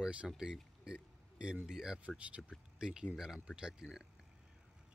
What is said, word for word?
something in the efforts to thinking that I'm protecting it.